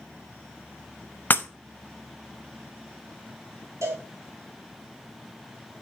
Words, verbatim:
(no speech)